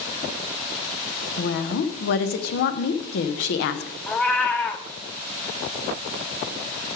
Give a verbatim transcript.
Well, what is it you want me to do? She asked.